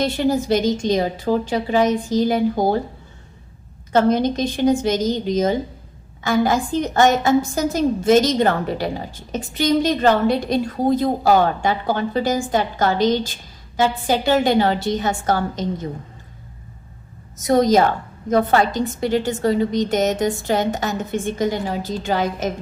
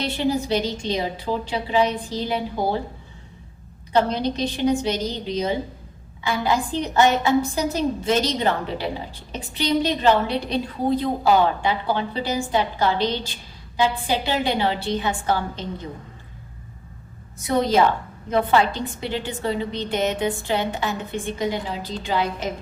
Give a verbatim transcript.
is very clear. Throat chakra is healed and whole. Communication is very real. And I see, I am sensing very grounded energy. Extremely grounded in who you are. That confidence, that courage, that settled energy has come in you. So yeah, your fighting spirit is going to be there. The strength and the physical energy drive everything.